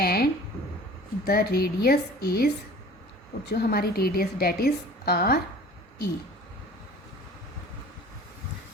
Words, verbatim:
And the radius is, जो हमारी radius date is R E.